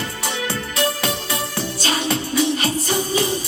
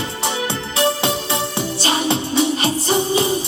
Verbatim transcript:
장미 한 송이